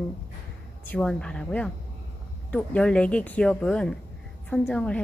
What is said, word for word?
지원 바라고요. 또 열네 개 기업은 선정을 해